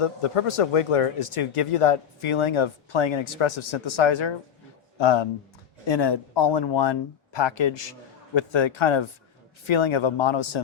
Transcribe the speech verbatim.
The, the purpose of Wiggler is to give you that feeling of playing an expressive synthesizer um, in an all-in-one package with the kind of feeling of a mono synth